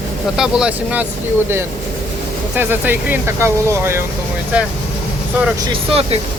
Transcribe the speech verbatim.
то та була сімнадцять і один. Оце за цей хрін така волога, я вам думаю. Це сорок шість сотих.